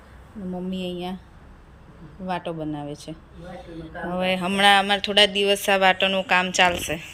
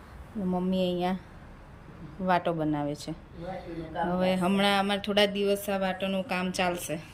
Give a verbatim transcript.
Mummy અહીંયા વાટો બનાવે છે. હવે હમણાં અમારે થોડા દિવસ આ વાટોનું કામ ચાલશે.